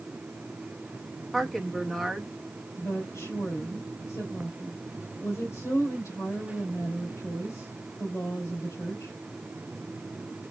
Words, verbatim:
Hearken, Bernard. But surely, said Roger, was it so entirely a matter of choice, the laws of the church?